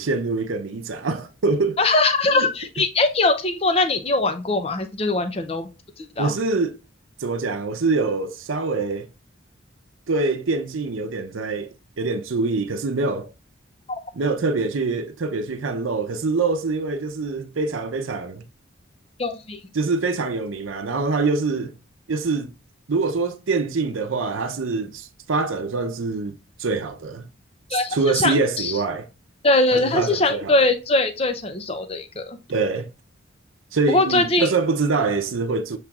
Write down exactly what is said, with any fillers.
陷入一个泥沼。你哎，你有听过？那你你有玩过吗？还是就是完全都不知道？我是怎么讲？我是有稍微对电竞有点在有点注意，可是没有没有特别去特别去看 L O L。可是 L O L 是因为就是非常非常有名，就是非常有名嘛。然后它又是又是如果说电竞的话，它是发展算是最好的，除了 C S 以外。对对对，它是相对最最成熟的一个。对，所以不过最近就算不知道也是会注